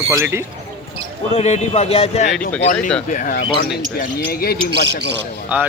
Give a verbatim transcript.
Quality পুরো ready পাখি আছে, রেডি পাখি, বর্নিং, হ্যাঁ বর্নিং পেয়ার নিয়ে গিয়ে ডিম বাচ্চা করতে হবে। আর